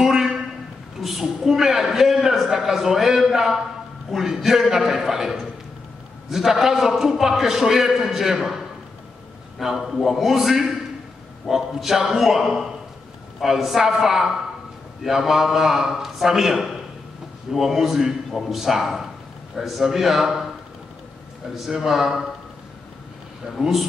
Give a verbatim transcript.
tusukume ajenda zitakazoenda kulijenga taifa letu, zitakazotupa kesho yetu njema, na uamuzi wa kuchagua falsafa ya Mama Samia ni uamuzi wa busara. Rais Samia alisema, naruhusu